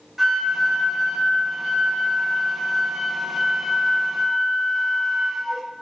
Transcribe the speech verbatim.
(no speech)